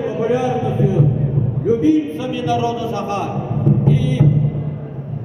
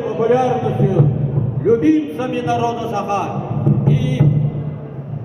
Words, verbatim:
популярностью любимцами народа Саха. И